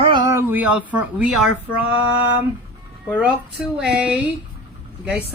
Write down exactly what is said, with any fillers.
We all from we are from Purok two A. Guys,